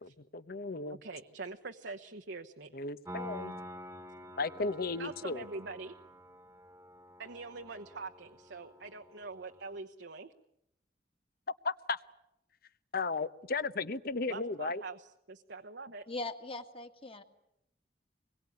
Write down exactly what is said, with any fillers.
Okay, Jennifer says she hears me. I can hear you Welcome, too. everybody. I'm the only one talking, so I don't know what Ellie's doing. uh, Jennifer, you can hear love me, right? House. Just gotta love it. Yeah, yes, I can.